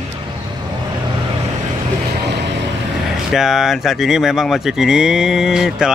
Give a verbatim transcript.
Dan saat ini memang masjid ini telah